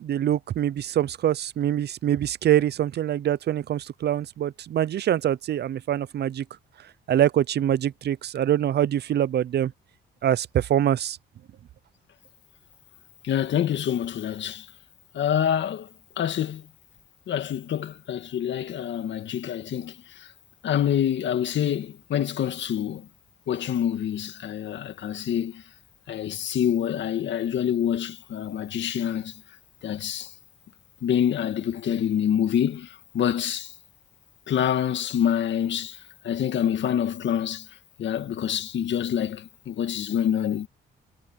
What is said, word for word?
they look maybe some scars, maybe maybe scary, something like that when it comes to clowns. But magicians, I would say I'm a fan of magic. I like watching magic tricks. I don't know, how do you feel about them as performers? Yeah, thank you so much for that. Uh, as a, as you talk as you like uh, magic, I think I'm a, I will say when it comes to watching movies, I, uh, I can say I see what I, I usually watch uh, magicians that's being uh, depicted in a movie, but clowns, mimes. I think I'm a fan of clowns. Yeah, because you just like what is going on